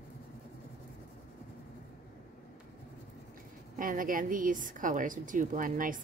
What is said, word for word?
And again, these colors do blend nicely